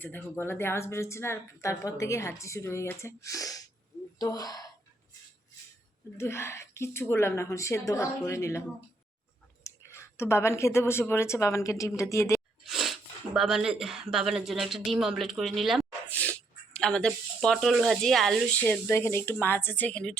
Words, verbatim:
দেখো গলা দিয়ে আওয়াজ বেরোচ্ছে না, আর তারপর থেকে হাঁচি শুরু হয়ে গেছে। তো কিচ্ছু করলাম না, এখন সেদ্ধ ভাত করে নিলাম। তো বাবান খেতে বসে পড়েছে, বাবানকে ডিমটা দিয়ে দে। বাবানের বাবানের জন্য একটা ডিম অমলেট করে নিলাম। আমাদের পটল ভাজি, আলু সেদ্ধ, এখানে একটু মাছ আছে, এখানে